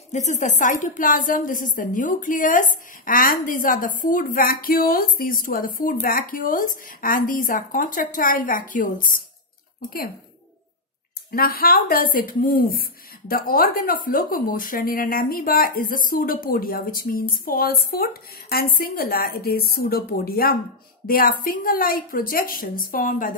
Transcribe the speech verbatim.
This is the cytoplasm, this is the nucleus, and these are the food vacuoles. These two are the food vacuoles, and these are contractile vacuoles. Okay. Now, how does it move? The organ of locomotion in an amoeba is a pseudopodia, which means false foot, and singular it is pseudopodium. They are finger-like projections formed by the